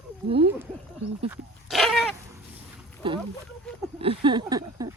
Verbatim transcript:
Hmm?